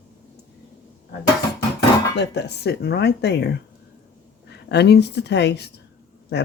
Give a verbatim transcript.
I just left that sitting right there. Onions to taste.